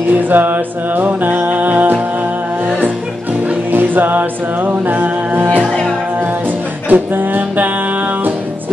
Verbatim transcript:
These are so nice. These are so nice. Put them down.